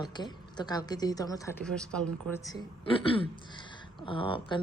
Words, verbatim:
ওকে, তো কালকে যেহেতু আমরা থার্টি ফার্স্ট পালন করেছি,